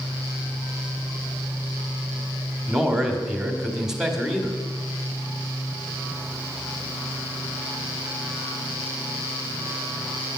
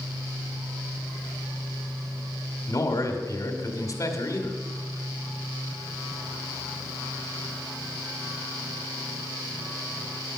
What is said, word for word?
Nor, it appeared, could the inspector either.